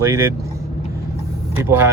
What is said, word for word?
People had